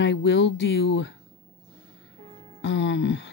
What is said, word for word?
I will do um